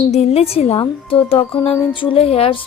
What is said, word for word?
দিল্লি ছিলাম, তো তখন আমি চুলে হেয়ার